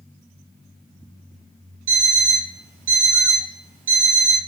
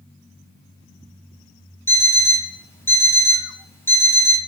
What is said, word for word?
(no speech)